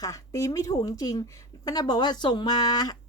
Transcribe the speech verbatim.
ค่ะตีไม่ถูกจริงป้านาบอกว่าส่งมา